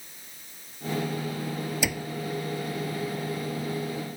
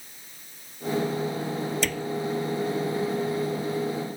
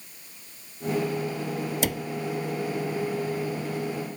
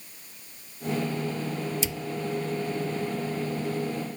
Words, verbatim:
(no speech)